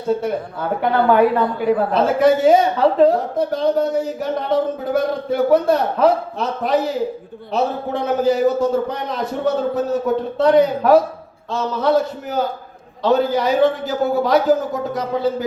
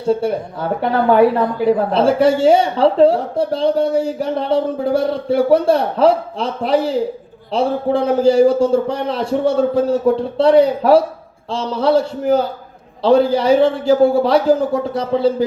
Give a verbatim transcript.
ಅದಕ್ಕ ನಮ್ಮ ಮಾಯಿ ನಮ್ಮ ಕಡೆ ಬಂದ ಅದಕ್ಕಾಗಿ ಹೌದು ಮತ್ತ ಬೆಳ ಬೆಳಗ ಈ ಗಂಡ ಹಾಡೋರ್ನ ಬಿಡಬೇಡ ತಿಳ್ಕೊಂಡ ಹೌದ್ ಆ ತಾಯಿ ಆದ್ರೂ ಕೂಡ ನಮಗೆ ಐವತ್ತೊಂದು ರೂಪಾಯಿನ ಆಶೀರ್ವಾದ ರೂಪದಿಂದ ಕೊಟ್ಟಿರ್ತಾರೆ ಹೌದ್ ಆ ಮಹಾಲಕ್ಷ್ಮಿಯ ಅವರಿಗೆ ಆಯುರ್ವೇದಿಕ ಭಾಗ್ಯವನ್ನು ಕೊಟ್ಟು ಕಾಪಾಡಲಿ.